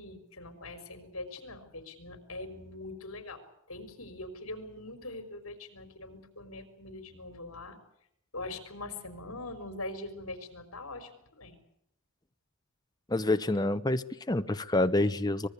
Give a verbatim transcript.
E você não conhece ainda o Vietnã. O Vietnã é muito legal. Tem que ir. Eu queria muito rever o Vietnã, queria muito comer comida de novo lá. Eu acho que uma semana, uns dez dias no Vietnã tá ótimo também. Mas o Vietnã é um país pequeno pra ficar dez dias lá.